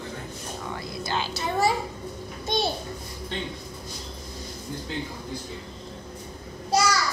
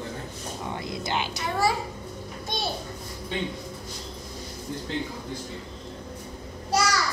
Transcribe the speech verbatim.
Oh, you dad. I want pink. Pink. This pink. This pink.